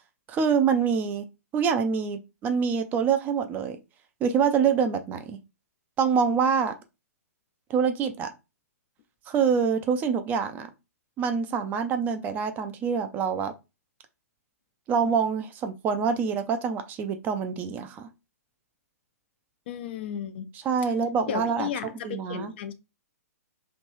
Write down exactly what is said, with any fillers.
คือมันมี ทุกอย่างมันมี มันมีตัวเลือกให้หมดเลย อยู่ที่ว่าจะเลือกเดินแบบไหน ต้องมองว่า ธุรกิจอะ คือทุกสิ่งทุกอย่างอะ มันสามารถดำเนินไปได้ตามที่แบบเราแบบ เรามองสมควรว่าดี แล้วก็จังหวะชีวิตเรามันดีอะค่ะ อืม ใช่ เลยบอกวเดี๋ยว่า เรพีา่อแอบโชะจะไปคดีนเขียนะ แพลน